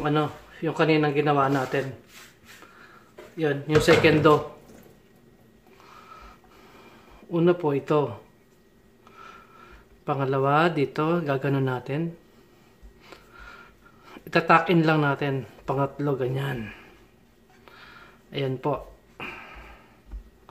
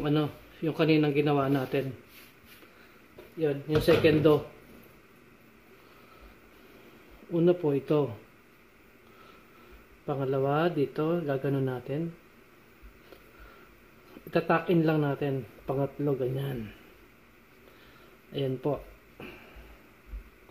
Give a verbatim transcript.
ano, yung kaninang ginawa natin. Yan, yung second do. Una po ito. Pangalawa, dito, gaganon natin. Itatakin lang natin. Pangatlo, ganyan. Ayan po.